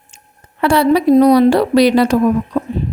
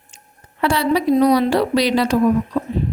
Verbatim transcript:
ಅದಾದ್ಮೇಲೆ ಇನ್ನೂ ಒಂದು ಬೀಡನ್ನ ತೊಗೋಬೇಕು.